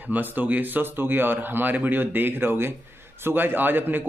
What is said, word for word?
मस्त होगे, स्वस्थ होगे और हमारे वीडियो देख रहोगे। सो गाइज आज अपने